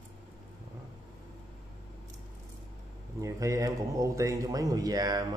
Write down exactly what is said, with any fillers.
Nhiều khi em cũng ưu tiên cho mấy người già mà